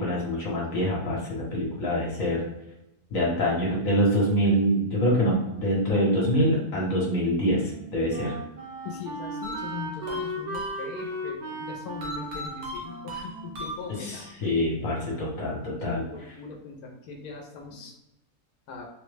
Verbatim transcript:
es mucho más vieja, parce, esa película debe ser de antaño, de los dos mil, yo creo que no, dentro del dos mil al dos mil diez debe ser. Y si es así, eso son muchos años, uno cree, pero ya estamos en dos mil veinticinco, el tiempo vuela. Sí, parce, total, total. Uno pensar que ya estamos a